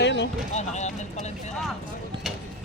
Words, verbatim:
Ayun, no?